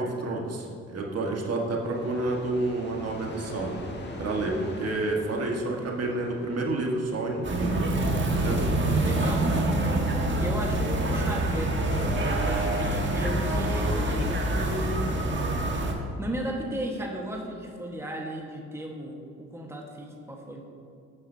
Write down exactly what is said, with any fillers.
of Thrones. Eu, tô, eu estou até procurando uma nova edição para ler, porque fora isso eu acabei lendo o primeiro livro só em... Eu achei que não me adaptei, sabe? Eu gosto de folhear, ler, de ter o, o contato físico com a folha.